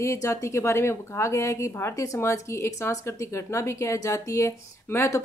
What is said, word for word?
जाति के बारे में कहा गया है कि भारतीय समाज की एक सांस्कृतिक घटना भी कही जाती है। मैं तो